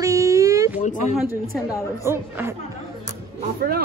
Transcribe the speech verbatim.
Please. one hundred ten dollars. Oh, I offered up.